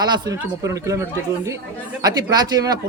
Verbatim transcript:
కాళహస్తి నుంచి ముప్పై రెండు కిలోమీటర్ల దగ్గర ఉంది. అతి ప్రాచీనమైన